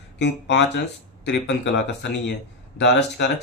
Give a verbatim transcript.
क्योंकि पाँच अंश तिरपन कला का शनि है। दारष्ट कारक